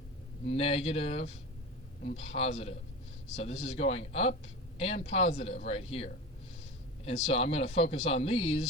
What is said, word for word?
negative, and positive. So this is going up and positive right here. And so I'm going to focus on these